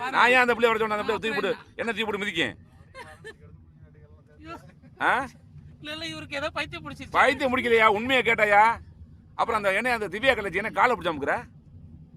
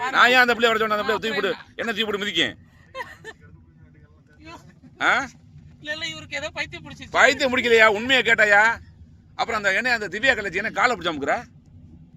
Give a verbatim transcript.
நான் ஏன் அந்த பிள்ளைய வர சொன்னேன்? அந்த பிள்ளைய தூக்கி போட்டு என்ன தூக்கி போட்டு மிதிக்கேன்? ஆ இல்ல இவருக்கு ஏதோ பைத்தியம் பிடிச்சிருச்சு. பைத்தியம் பிடிக்கலையா? உண்மையை கேட்டாயா? அப்புறம் அந்த என்ன அந்த திவ்யா கலைச்சி என்ன காலை பிடிச்சாமுக்குற?